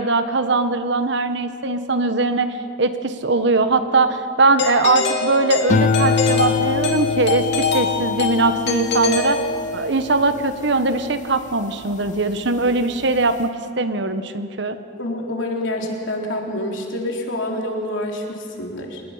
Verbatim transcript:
da kazandırılan her neyse insan üzerine etkisi oluyor. Hatta ben e, artık böyle öyle ters cevap veriyorum ki eski sessizliğimin aksi insanlara inşallah kötü yönde bir şey kapmamışımdır diye düşünüyorum. Öyle bir şey de yapmak istemiyorum çünkü. Umarım gerçekten kapmamıştır ve şu an hani onu aşmışsındır.